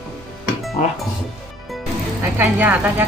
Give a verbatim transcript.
好了，来看一下大家